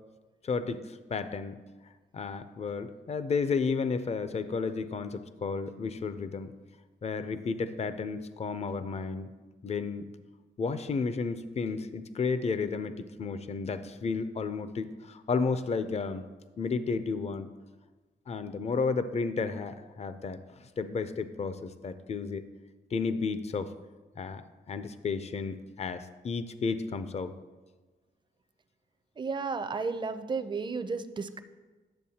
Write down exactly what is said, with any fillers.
Chotics pattern uh, world. Uh, there is a, even if a psychology concepts called visual rhythm, where repeated patterns calm our mind. When washing machine spins, it creates a rhythmic motion that feel almost almost like a meditative one. And the, moreover, the printer ha- have that step by step process that gives it teeny beats of uh, anticipation as each page comes out. Yeah, I love the way you just disc-